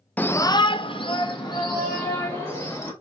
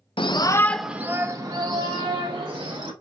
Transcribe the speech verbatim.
(no speech)